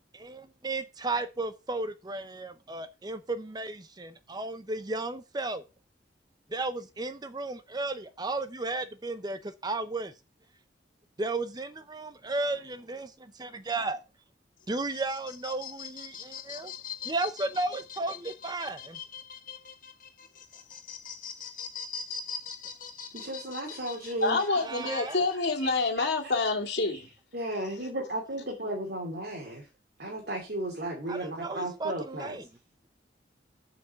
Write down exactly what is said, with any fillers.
any type of photogram or information on the young fella that was in the room earlier. All of you had to been there because I wasn't. That was in the room earlier listening to the guy. Do y'all know who he is? Yes or no? It's totally fine. Just what I told you. I wasn't there. Tell me his name. I'll find him shit. Yeah, he was. I think the boy was on live. I don't think he was like real. I don't know his fucking name.